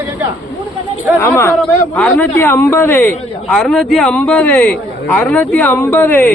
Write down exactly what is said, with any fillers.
ஆமா அறுநூத்தி ஐம்பது அறுநூத்தி ஐம்பது அறுநூத்தி ஐம்பது